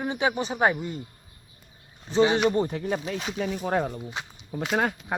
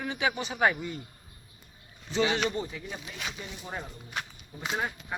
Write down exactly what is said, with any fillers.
এক বছর পাইবি জো জো বই থাকিলে আপনার এই প্ল্যানিং করাই ভালো গম পাইছে না।